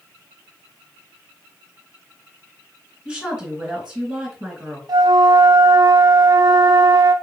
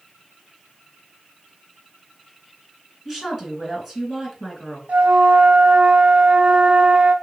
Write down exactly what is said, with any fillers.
You shall do what else you like, my girl.